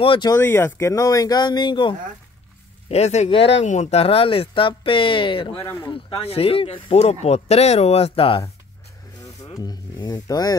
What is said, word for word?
Ocho días que no vengas, Mingo. ¿Ah? Ese gran Montarral está pero... Sí, montaña, sí, puro potrero va a estar. Uh-huh. Entonces...